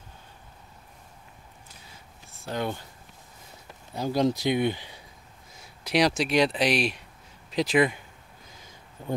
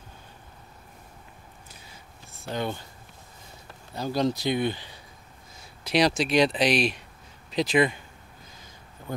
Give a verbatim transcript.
So I'm going to attempt to get a picture